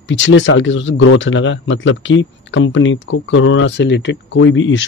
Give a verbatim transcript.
पिछले साल के ग्रोथ लगा, मतलब कि कंपनी को कोरोना से रिलेटेड कोई भी इशू